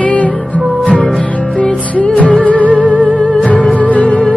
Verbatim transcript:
(no speech)